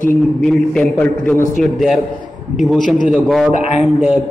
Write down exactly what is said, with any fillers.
king built temple to demonstrate their devotion to the god, and uh,